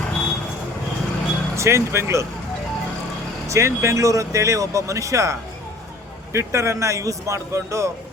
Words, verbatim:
change Bengaluru change Bengaluru ಅಂತೇಳಿ ಒಬ್ಬ ಮನುಷ್ಯ ಟ್ವಿಟ್ಟರನ್ನು ಯೂಸ್ ಮಾಡಿಕೊಂಡು